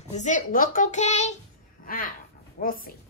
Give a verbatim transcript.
Does it look okay? Ah, we'll see.